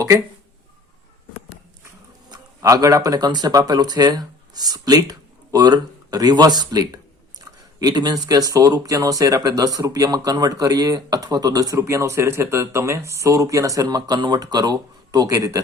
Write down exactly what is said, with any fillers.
Okay, આગળ આપણને concept આપેલો છે split or reverse split. It means કે સો રૂપિયાનો શેર આપણે દસ રૂપિયામાં કન્વર્ટ કરીએ અથવા તો દસ રૂપિયાનો શેર છે તો તમે સો રૂપિયાના શેરમાં કન્વર્ટ કરો તો કઈ રીતે